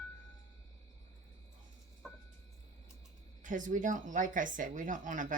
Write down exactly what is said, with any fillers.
Because we don't, like I said, we don't want a bunch